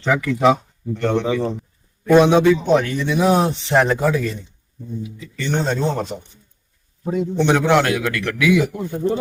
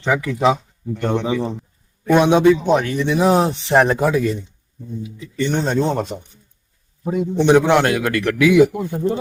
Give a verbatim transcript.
Check ਕੀਤਾ ਉਹ ਆਂਦਾ ਵੀ ਭਾਜੀ ਇਹਦੇ ਨਾ ਸੈੱਲ ਘਟ ਗਏ ਨੇ ਇਹਨੂੰ ਲੈ ਜਾਓ ਅੰਮ੍ਰਿਤਸਰ। ਉਹ ਮੇਰੇ ਭਰਾ ਨੇ ਗੱਡੀ ਕੱਢੀ ਆ